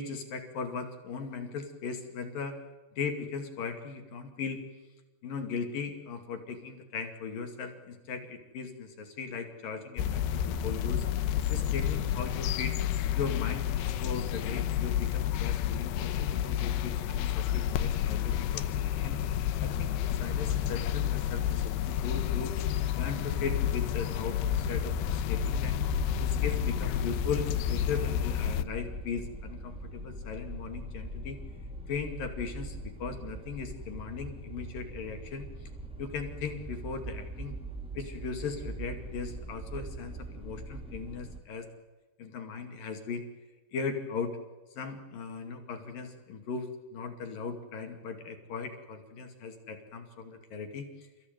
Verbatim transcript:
respect for one's own mental space. When the day begins quietly, you don't feel, you know, guilty uh, for taking the time for yourself. Instead, it feels necessary, like charging a battery before use. This changing how you treat your mind throughout the day. You become less willing to repeat unnecessary noise in order to function. I think silence strengthens the self-discipline. You you learn to sit with the thought instead of escaping them. This skills become useful later when uh, life feels uncomfortable. Silent morning gently train the patience because nothing is demanding immediate reaction. You can think before the acting, which reduces regret. There's also a sense of emotional cleanness as if the mind has been aired out. Some uh, you know, confidence improves, not the loud kind, but a quiet confidence has that comes from the clarity.